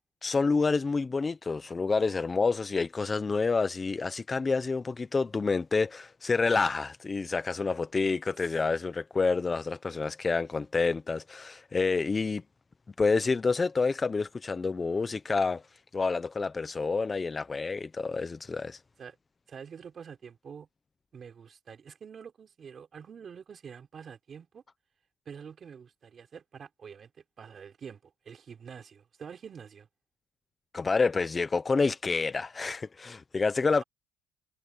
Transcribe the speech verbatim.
son lugares muy bonitos, son lugares hermosos y hay cosas nuevas y así cambia así un poquito tu mente, se relaja y sacas una fotico, te llevas un recuerdo, las otras personas quedan contentas eh, y puedes ir, no sé, todo el camino escuchando música o hablando con la persona y en la juega y todo eso, tú sabes. Sa- ¿Sabes qué otro pasatiempo me gustaría? Es que no lo considero, algunos no lo consideran pasatiempo, pero es algo que me gustaría hacer para, obviamente, pasar el tiempo. El gimnasio. ¿Usted va al gimnasio? Compadre, pues llegó con el que era. Llegaste con la